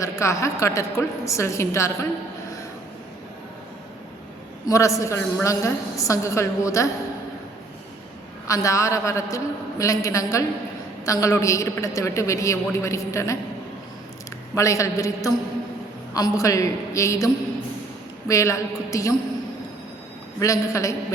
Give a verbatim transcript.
அதற்காக காட்டிற்குள் செல்கின்றார்கள். முரசுகள் முழங்க, சங்குகள் ஊத, அந்த ஆரவாரத்தில் விலங்கினங்கள் தங்களுடைய இருப்பிடத்தை விட்டு வெளியே ஓடி வருகின்றன. வலைகள் விரித்தும், அம்புகள் எய்தும், வேலால் குத்தியும் விலங்குகளை